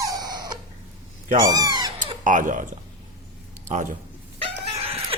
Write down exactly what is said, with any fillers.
क्या हो गया? आ जाओ आ जाओ आ जाओ।